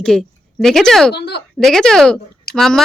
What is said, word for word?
কে দেখেছো দেখেছো মাম্মা